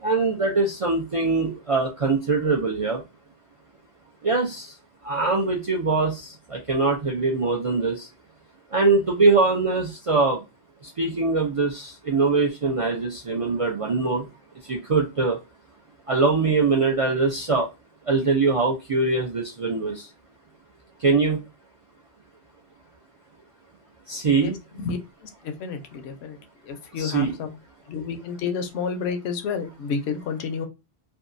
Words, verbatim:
and that is something uh, considerable here. Yes, I'm with you, boss. I cannot agree more than this. And to be honest, uh, speaking of this innovation, I just remembered one more. If you could uh, allow me a minute, I'll just uh, I'll tell you how curious this one was. Can you see? Yes, yes, definitely, definitely. If you have See, something to do, we can take a small break as well. We can continue.